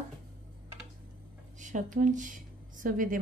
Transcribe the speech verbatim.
شطرنج سوي دي